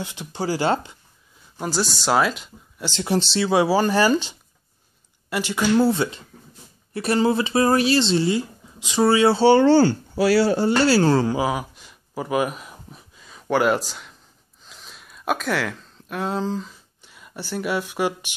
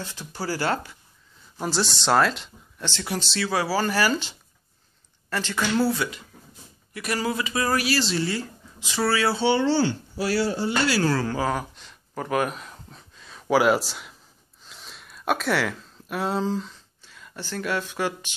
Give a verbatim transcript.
I have to put it up on this side, as you can see by one hand, and you can move it. You can move it very easily through your whole room, or your living room, or what, what else. Okay, um, I think I've got